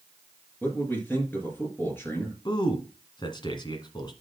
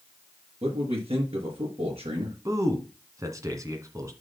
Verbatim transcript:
What would we think of a football trainer? Boo, said Stacy explosively.